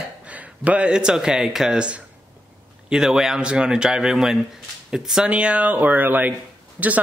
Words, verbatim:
But it's okay, because either way I'm just going to drive it when it's sunny out or like